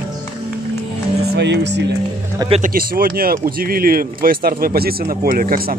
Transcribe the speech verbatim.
за свои усилия. Опять-таки сегодня удивили твои стартовые позиции на поле. Как сам